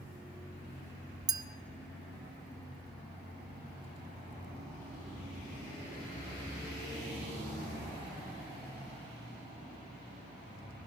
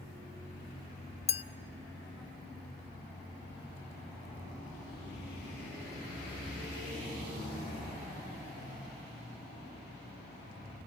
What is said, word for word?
(no speech)